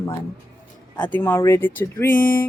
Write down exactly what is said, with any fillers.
man. Ating mga ready to drink.